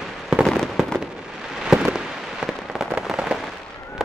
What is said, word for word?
(no speech)